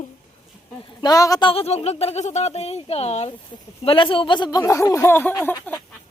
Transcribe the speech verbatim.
Nakakatakot mag-vlog talaga sa Tatay Car. Balasuba sa banganga.